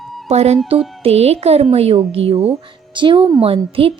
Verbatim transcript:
પરંતુ તે કર્મયોગીઓ જેઓ મનથી